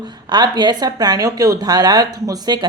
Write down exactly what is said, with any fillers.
आप यह सब प्राणियों के उद्धारार्थ मुझसे